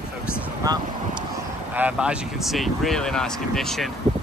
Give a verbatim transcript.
focusing on that. Uh, but as you can see, really nice condition.